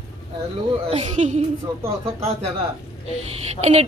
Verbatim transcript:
Hello, so to to ka tena. And